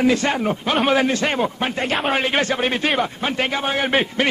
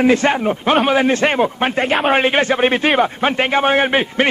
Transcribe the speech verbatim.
Modernizarnos, no nos modernicemos, mantengámonos en la iglesia primitiva, mantengámonos en el ministerio.